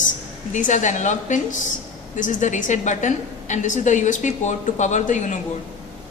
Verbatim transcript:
These are the analog pins, this is the reset button, and this is the U S B port to power the Uno board.